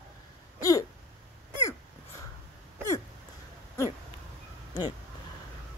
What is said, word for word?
Yeah. Yeah. Yeah. Yeah.